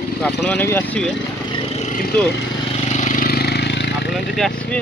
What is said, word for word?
तो आपण मैंने भी आसवे किंतु आपण जब आसवे